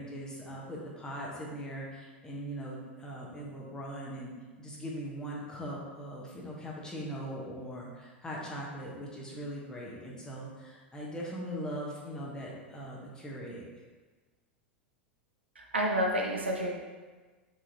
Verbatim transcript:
Just uh, put the pods in there, and you know uh, it will run and just give me one cup of you know cappuccino or hot chocolate, which is really great. And so I definitely love you know that uh, the Keurig. I love that you said your